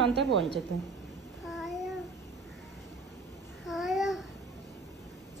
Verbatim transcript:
Tante buonjete. Halo. Halo.